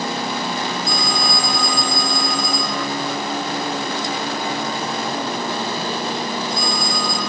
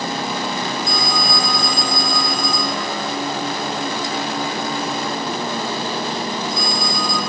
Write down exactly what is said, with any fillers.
(no speech)